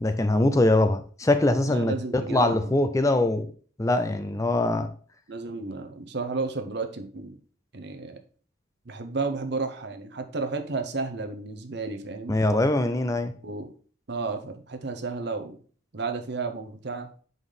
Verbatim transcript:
لكن هموت واجربها. شكل اساسا انك لازم تطلع تجرب. لفوق كده و... لا يعني اللي هو لازم بصراحة الأقصر دلوقتي يعني بحبها وبحب أروحها، يعني حتى راحتها سهلة بالنسبة لي، فاهم؟ هي قريبة مننا اهي. و... اه راحتها سهلة و- والقعدة فيها ممتعة.